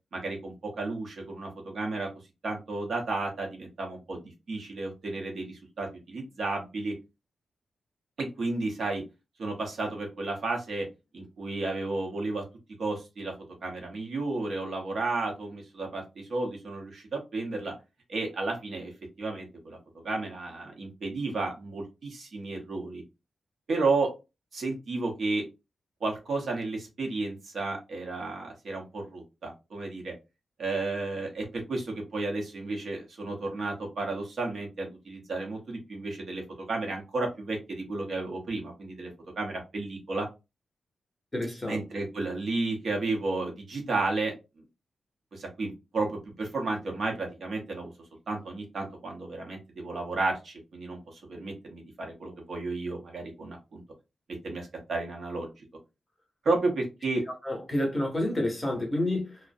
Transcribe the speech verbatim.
magari con poca luce, con una fotocamera così tanto datata, diventava un po' difficile ottenere dei risultati utilizzabili. E quindi sai, sono passato per quella fase in cui avevo volevo a tutti i costi la fotocamera migliore, ho lavorato, ho messo da parte i soldi, sono riuscito a prenderla e alla fine effettivamente quella fotocamera impediva moltissimi errori, però sentivo che qualcosa nell'esperienza era si era un po' rotta, come dire, ehm, è per questo che poi adesso invece sono tornato paradossalmente ad utilizzare molto di più invece delle fotocamere ancora più vecchie di quello che avevo prima, quindi delle fotocamere a pellicola, Interessante. mentre quella lì che avevo digitale, mhmm, questa qui proprio più performante, ormai praticamente la uso soltanto ogni tanto quando veramente devo lavorarci e quindi non posso permettermi di fare quello che voglio io, magari con appunto mettermi a scattare in analogico. Proprio Sì, perché ha anche detto una cosa interessante, quindi